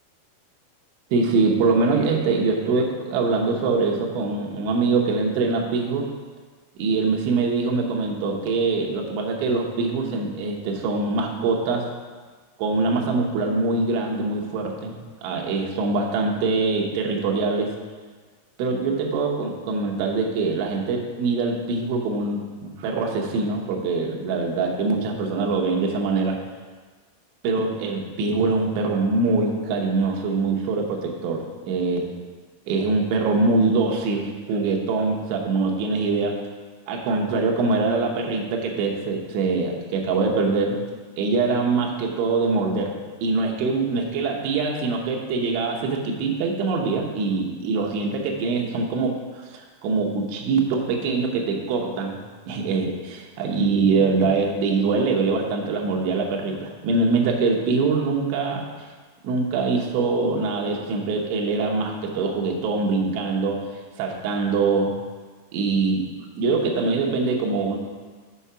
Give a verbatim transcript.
Sí, sí, por lo menos este, yo estuve hablando sobre eso con un amigo que le entrena pitbull y él me- sí me dijo, me comentó que lo que pasa es que los pitbulls en- este, son mascotas con una masa muscular muy grande, muy fuerte. Ah, eh, son bastante territoriales. Pero yo te puedo co- comentar de que la gente mira al pitbull como un perro asesino, porque la verdad que muchas personas lo ven de esa manera. Pero el pitbull es un perro muy cariñoso y muy sobreprotector. Eh, es un perro muy dócil, juguetón, o sea, como no tienes idea. Al contrario, como era la perrita que, te, se, se- que acabo de perder, ella era más que todo de morder. Y no es que, no es que la tía, sino que te llegaba a hacer cerquitita y te mordía. Y, y los dientes que tiene son como, como cuchillitos pequeños que te cortan. Y de verdad este, y duele, duele bastante la mordida a la perrita. Mien- Mientras que el pitbull nunca, nunca hizo nada de eso, siempre él era más que todo juguetón, brincando, saltando. Y yo creo que también depende como uno.